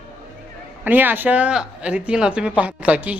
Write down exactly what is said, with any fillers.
आणि अशा रीतीनं तुम्ही पाहता की